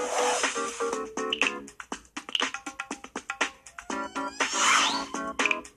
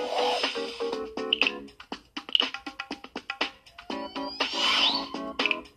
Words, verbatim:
(no speech)